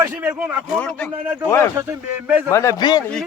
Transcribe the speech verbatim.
Başım ekom akıllı bunlarla doğru sözün beğenmez. Bana bin